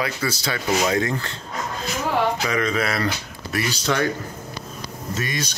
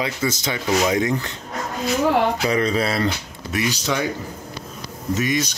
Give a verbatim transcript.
I like this type of lighting better than these type. These